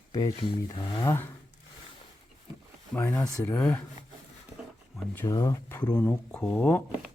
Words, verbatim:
빼줍니다. 마이너스를 먼저 풀어놓고